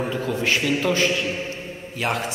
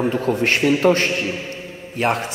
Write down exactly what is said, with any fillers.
duchowych świętości. Ja chcę